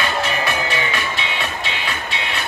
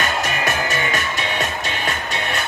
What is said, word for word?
(no speech)